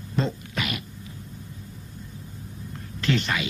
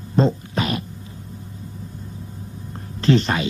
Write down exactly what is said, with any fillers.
โบะแตกที่ใส่